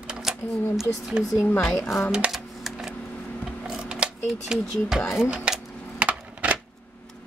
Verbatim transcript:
And I'm just using my um, A T G gun.